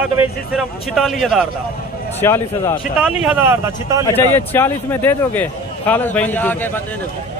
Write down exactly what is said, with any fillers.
सिर्फ छितालीस हजार का छियालीस हजार छितालीस हजार का छितालीस। अच्छा ये छियालीस में दे दोगे खालिद भाई?